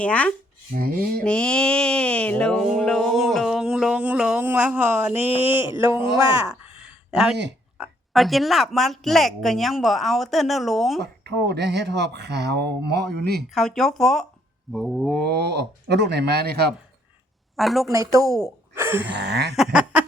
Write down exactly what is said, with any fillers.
เนี่ยนี่ลุงลุงลุงลุงลุงมาพอนี่ลุงว่าเอาเอาจินหลับมาแหลกก็ยังบอกเอาเต้นเนอลุงโทษเดี๋ยวเฮ็ดหอบข่าวเหมาะอยู่นี่ข่าวโจ๊กโฟโอ้เอาลูกไหนมานี่ครับเอาลูกในตู้หา